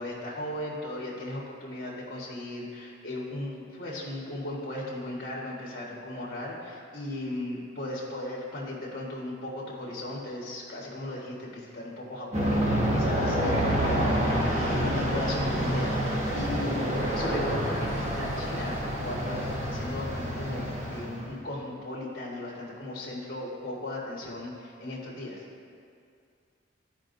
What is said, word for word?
está joven, todavía tienes oportunidad de conseguir eh, un, pues, un, un buen puesto, un buen cargo, empezar como ahorrar y mm, puedes poder expandir de pronto un poco tus horizontes, casi como lo dijiste, visitar un poco Japón, quizás y, y toda su cultura. Y sobre todo también visitar China, que ahora está siendo bastante como eh, un cosmopolitan y bastante como centro, foco de atención en estos días.